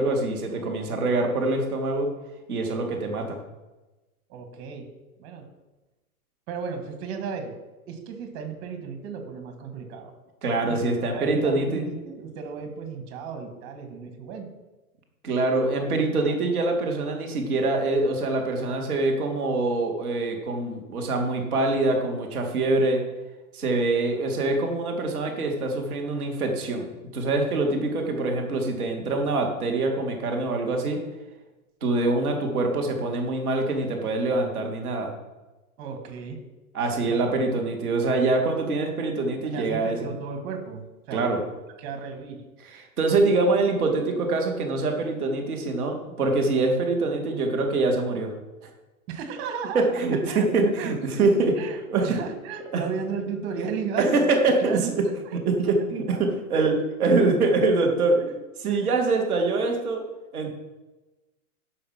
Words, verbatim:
Luego así se te comienza a regar por el estómago y eso es lo que te mata. Ok, bueno. Pero bueno, pues esto ya sabes. Es que si está en peritonitis lo pone más complicado. Claro, si está en peritonitis. Usted lo ve pues hinchado y tal, y uno dice, bueno. Claro, en peritonitis ya la persona ni siquiera, eh, o sea, la persona se ve como, eh, con, o sea, muy pálida, con mucha fiebre, se ve, se ve como una persona que está sufriendo una infección. Tú sabes que lo típico es que, por ejemplo, si te entra una bacteria, come carne o algo así, tú de una, tu cuerpo se pone muy mal que ni te puedes levantar ni nada. Ok. Así es la peritonitis, o sea, ya cuando tienes peritonitis ya llega a eso. Todo el cuerpo. O sea, claro. Queda revivir. Entonces, digamos el hipotético caso que no sea peritonitis, sino, porque si es peritonitis, yo creo que ya se murió. Sí, sí. Está viendo el tutorial y el, el, el doctor, si ya se estalló esto, en